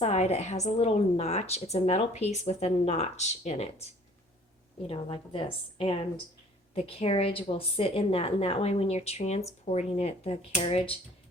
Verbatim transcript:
side, it has a little notch. It's a metal piece with a notch in it, you know, like this. And the carriage will sit in that, and that way when you're transporting it, the carriage